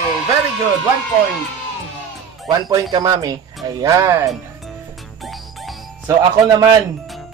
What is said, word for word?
Very good. One point. One point ka, mami. Ayan. So, ako naman.